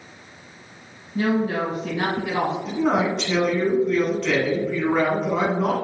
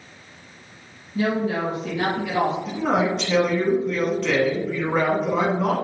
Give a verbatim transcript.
No, no, say nothing at all. Didn't I tell you the other day, Peter Rabbit, that I'm not